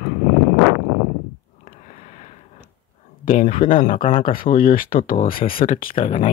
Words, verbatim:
で、普段なかなかそういう人と接する機会がない